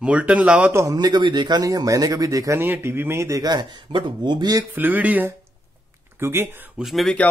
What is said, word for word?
molten लावा तो हमने कभी देखा नहीं है, मैंने कभी देखा नहीं है, टीवी में ही देखा है, बट वो भी एक फ्लूइड ही है, क्योंकि उसमें भी क्या